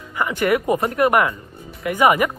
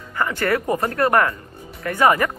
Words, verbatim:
Hạn chế của phân tích cơ bản, cái dở nhất